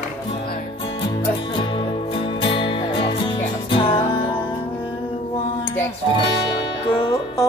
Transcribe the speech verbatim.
Dexter. Go